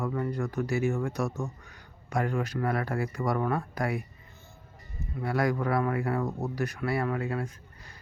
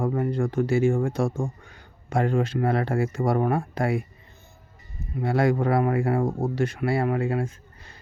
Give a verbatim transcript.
ভাবলাম যত দেরি হবে তত বাড়ির পাশে মেলাটা দেখতে পারবো না, তাই মেলা ঘোরার আমার এখানে উদ্দেশ্য নেই। আমার এখানে